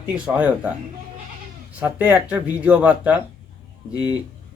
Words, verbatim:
আর্থিক সহায়তা, সাথে একটা ভিডিও বার্তা যে